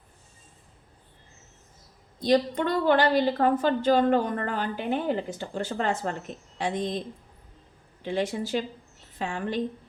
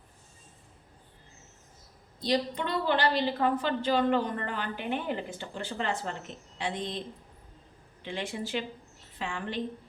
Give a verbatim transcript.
ఎప్పుడూ కూడా వీళ్ళు కంఫర్ట్ జోన్లో ఉండడం అంటేనే వీళ్ళకి ఇష్టం, వృషభ రాశి వాళ్ళకి. అది రిలేషన్షిప్, ఫ్యామిలీ,